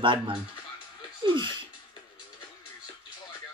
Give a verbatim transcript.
Bad man. Oof.